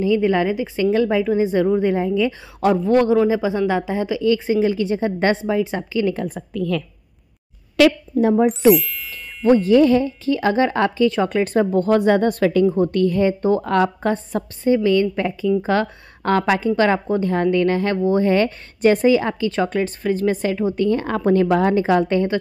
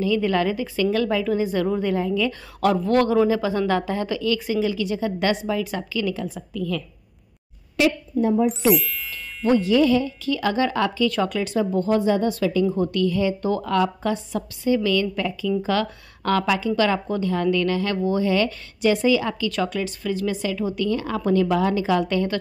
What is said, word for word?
नहीं दिला रहे तो एक सिंगल बाइट उन्हें ज़रूर दिलाएंगे, और वो अगर उन्हें पसंद आता है तो एक सिंगल की जगह दस बाइट्स आपकी निकल सकती हैं। टिप नंबर टू वो ये है कि अगर आपके चॉकलेट्स में बहुत ज़्यादा स्वेटिंग होती है तो आपका सबसे मेन पैकिंग का आ, पैकिंग पर आपको ध्यान देना है। वो है जैसे ही आपकी चॉकलेट्स फ्रिज में सेट होती हैं, आप उन्हें बाहर निकालते हैं तो